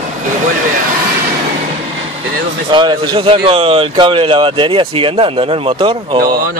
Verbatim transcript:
y vuelve a... Tiene dos meses. Ahora, si yo saco el cable de la batería, ¿sigue andando, no el motor? ¿O... No, no.